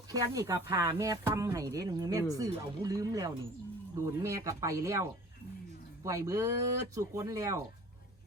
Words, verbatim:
แค่นี้กับพาแม่ตำให้เด้หนึ่งแม่ซื้อเอาผู้ลืมแล้วนี่โดนแม่กับไปแล้วปล่อยเบิดสุคนแล้ว